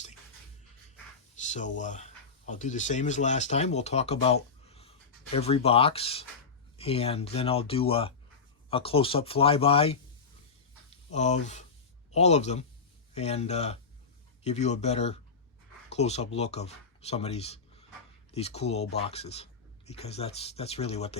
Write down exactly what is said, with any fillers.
So uh, I'll do the same as last time. We'll talk about every box, and then I'll do a, a close-up flyby of all of them and uh, give you a better close-up look of some of these these cool old boxes, because that's that's really what they